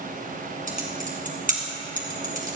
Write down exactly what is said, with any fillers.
(no speech)